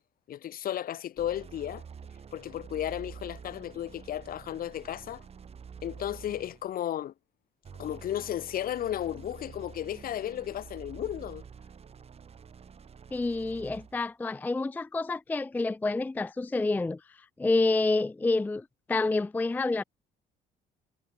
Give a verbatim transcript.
Yo estoy sola casi todo el día, porque por cuidar a mi hijo en las tardes me tuve que quedar trabajando desde casa. Entonces es como, como que uno se encierra en una burbuja y como que deja de ver lo que pasa en el mundo. Sí, exacto. Hay, hay muchas cosas que, que le pueden estar sucediendo. Eh, em, también puedes hablar